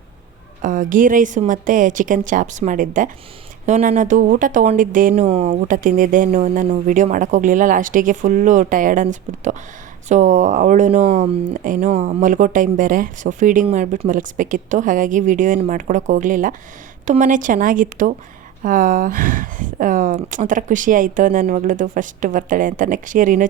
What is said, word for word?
Ghee rice ಮತ್ತು chicken chops ಮಾಡಿದ್ದೆ. So ನಾನು ಅದು ಊಟ ತೊಗೊಂಡಿದ್ದೇನು ಊಟ ತಿಂದಿದ್ದೇನು ನಾನು ವಿಡಿಯೋ ಮಾಡೋಕ್ಕೋಗಲಿಲ್ಲ. ಲಾಸ್ಟಿಗೆ ಫುಲ್ಲು ಟಯರ್ಡ್ ಅನಿಸ್ಬಿಡ್ತು. ಸೊ ಅವಳು ಏನೋ ಮಲಗೋ ಟೈಮ್ ಬೇರೆ, ಸೊ ಫೀಡಿಂಗ್ ಮಾಡಿಬಿಟ್ಟು ಮಲಗಿಸ್ಬೇಕಿತ್ತು. ಹಾಗಾಗಿ ವಿಡಿಯೋ ಏನು ಮಾಡ್ಕೊಳಕ್ಕೆ ಹೋಗಲಿಲ್ಲ. ತುಂಬಾ ಚೆನ್ನಾಗಿತ್ತು, ಒಂಥರ ಖುಷಿ ಆಯಿತು. ನನ್ನ ಮಗಳದು ಫಸ್ಟ್ ಬರ್ತಡೇ ಅಂತ. ನೆಕ್ಸ್ಟ್ ಇಯರ್ ಇನ್ನೂ